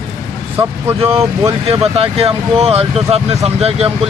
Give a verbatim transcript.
सबको जो बोल के बता के हमको अल्टो साहब ने समझा कि हमको